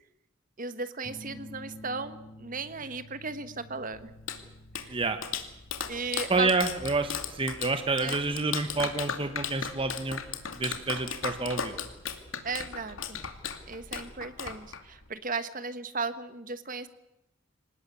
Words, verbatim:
E os desconhecidos não estão nem aí para o que a gente tá falando. Yeah. E Pá, a yeah, eu acho que sim. Eu acho que às é vezes ajuda mesmo falar com uma pessoa que não conhece de lado nenhum, desde que esteja disposta a ouvir. Exato. Isso é importante. Porque eu acho que quando a gente fala com um desconhecido